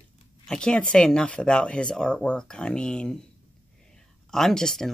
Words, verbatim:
I can't say enough about his artwork. I mean, I'm just in